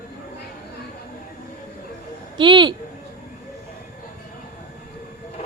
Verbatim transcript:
কি